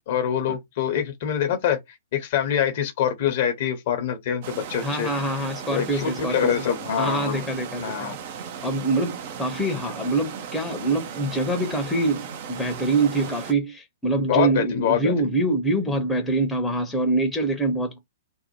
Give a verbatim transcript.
और वो लोग तो एक तुमने देखा था, एक फैमिली आई थी, स्कॉर्पियो से आई थी, फॉरेनर थे, उनके बच्चे हाँ बच्चे हाँ हाँ हाँ, बड़े स्कॉर्पियो से क्यूट क्यूट लग स्कॉर्पियो रहे थे से सब। हाँ हाँ हाँ, हाँ देखा देखा देखा। हाँ अब मतलब काफी हा- मतलब क्या मतलब जगह भी काफी बेहतरीन थी, काफी मतलब जो बहुत बेहतरीन, बहुत व्यू बेहतरीन। व्यू व्यू बहुत बेहतरीन था वहां से, और नेचर देखने में बहुत